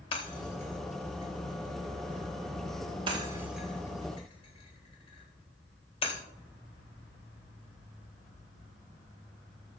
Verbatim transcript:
(no speech)